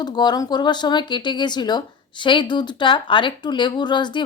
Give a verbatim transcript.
দুধ গরম করবার সময় কেটে গেছিলো সেই দুধটা আরেকটু লেবুর রস দিয়ে